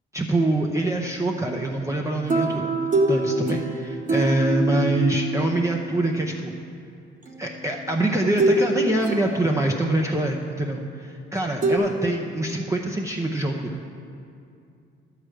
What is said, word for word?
Tipo, ele achou, cara, eu não vou lembrar a miniatura, dane-se também. É, mas é uma miniatura que é tipo. É, é, a brincadeira até que ela nem é a miniatura mais, tão grande que ela é, entendeu? Cara, ela tem uns cinquenta centímetros de altura.